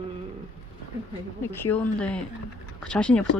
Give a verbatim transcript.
근데 귀여운데 자신이 없어.